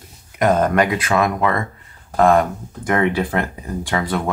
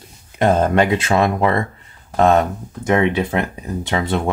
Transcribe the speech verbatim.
uh, Megatron were. Um, very different in terms of what